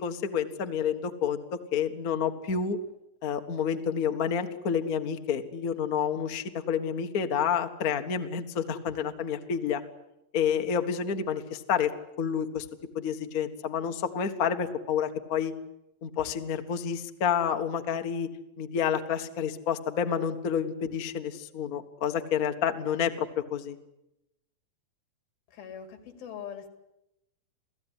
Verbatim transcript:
conseguenza mi rendo conto che non ho più, ehm, un momento mio, ma neanche con le mie amiche. Io non ho un'uscita con le mie amiche da tre anni e mezzo, da quando è nata mia figlia, e e ho bisogno di manifestare con lui questo tipo di esigenza, ma non so come fare perché ho paura che poi un po' si innervosisca o magari mi dia la classica risposta: "Beh, ma non te lo impedisce nessuno", cosa che in realtà non è proprio così. Okay, ho capito la